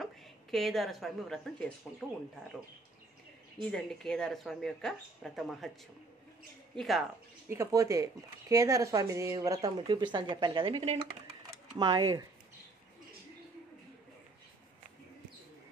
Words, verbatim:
కేదారస్వామి వ్రతం చేసుకుంటూ ఉంటారు. ఇదండి కేదారస్వామి యొక్క వ్రత మహత్యం. ఇక ఇకపోతే కేదారస్వామి వ్రతం చూపిస్తాను చెప్పాను కదా మీకు నేను. మా